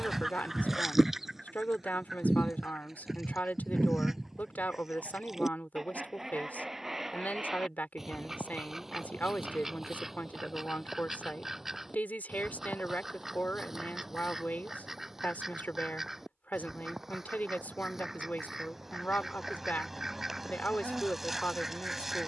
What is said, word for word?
never forgotten his friend, struggled down from his father's arms and trotted to the door, looked out over the sunny lawn with a wistful face, and then trotted back again, saying, as he always did when disappointed of the longed-for sight, "Daisy's hair stand erect with horror at man's wild ways?" asked Mister Bear. Presently, when Teddy had swarmed up his waistcoat and Rob up his back, they always flew at their father's new school.